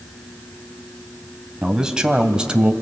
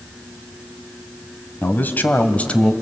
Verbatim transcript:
Now this child was too old.